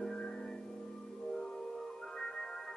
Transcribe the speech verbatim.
(no speech)